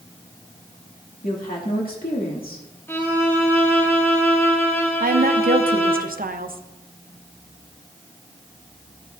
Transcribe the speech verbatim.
You have had no experience. I am not guilty, Mister Styles.